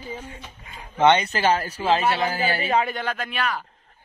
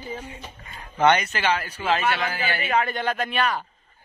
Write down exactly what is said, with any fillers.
भाई इससे गाड़ी इसको गाड़ी चलाना नहीं आई। गाड़ी चलाता नहीं आ